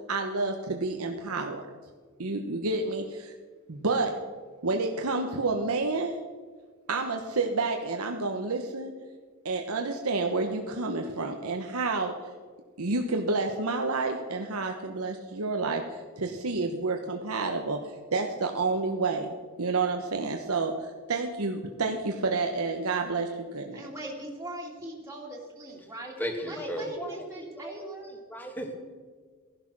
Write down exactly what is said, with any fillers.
I love to be empowered. You, you get me? But when it comes to a man, I'm going to sit back and I'm going to listen and understand where you're coming from and how you can bless my life and how I can bless your life to see if we're compatible. That's the only way. You know what I'm saying? So thank you. Thank you for that, and God bless you. Good night. And wait, before he go to sleep, right? Thank you. Wait, wait, wait, wait, wait, wait, right?